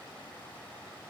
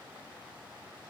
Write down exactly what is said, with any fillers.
(no speech)